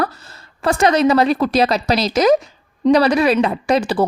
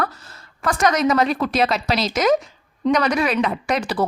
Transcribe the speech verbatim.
First அதை இந்த மாதிரி குட்டியாக கட் பண்ணிவிட்டு இந்த மாதிரி ரெண்டு அட்டை எடுத்துக்கோங்க.